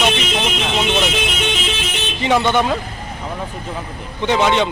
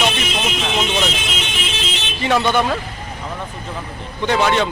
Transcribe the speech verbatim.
Office সমস্ত বন্ধ করা হয়েছে। কি নাম দাদা আপনার? আমার নাম সূর্যকান্ত দে। কোথায় বাড়ি আপনার?